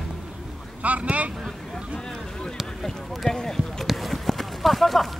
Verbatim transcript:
Czarny! Pas, pas, pas!